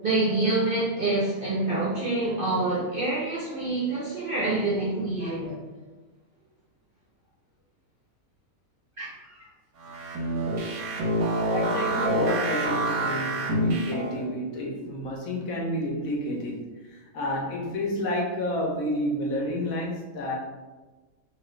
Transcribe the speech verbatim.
The idea of it is encroaching on areas we consider identity. Creative. It, if machine can be replicated, and it feels like uh, very blurring lines that